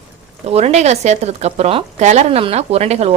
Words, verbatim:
உருண்டைகளை சேர்த்ததுக்கு அப்புறம் கிளறணும்னா உருண்டைகள்